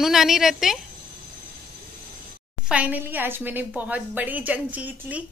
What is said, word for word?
नानी रहते। फाइनली आज मैंने बहुत बड़ी जंग जीत ली।